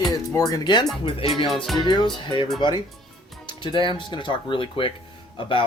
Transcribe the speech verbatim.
It's Morgan again with Avion Studios. Hey everybody. Today I'm just going to talk really quick about